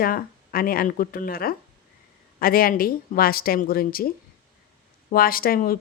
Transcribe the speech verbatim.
అని అనుకుంటున్నారా? అదే అండి వాష్ టైం గురించి. Wash time